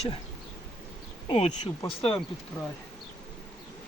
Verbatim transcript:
Оцю поставимо під край.